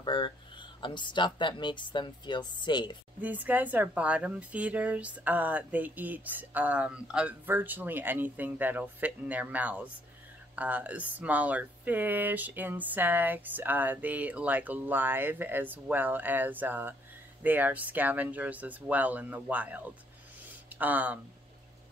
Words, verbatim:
um, stuff that makes them feel safe. These guys are bottom feeders. Uh, they eat um, uh, virtually anything that'll fit in their mouths. Uh, smaller fish, insects, uh, they like live as well as uh, they are scavengers as well in the wild. Um,